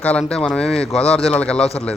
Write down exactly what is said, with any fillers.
ఎక్కాలంటే మనమేమి గోదావరి జిల్లాలకు వెళ్ళవసరం లేదు.